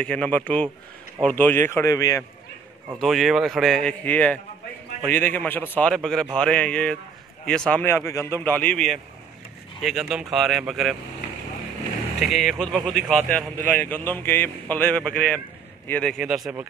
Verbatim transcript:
देखिए number two, और दो ये खड़े हुए हैं और दो ये वाले खड़े हैं, एक ये है। और ये देखिए माशाल्लाह सारे बकरे भारे हैं। ये ये सामने आपके गंदम डाली हुई है, ये गंदम खा रहे हैं बकरे, ठीक है। ये खुद ब खुद ही खाते हैं अल्हम्दुलिल्लाह। ये गंदम के पल्ले हुए बकरे हैं। ये देखिए इधर से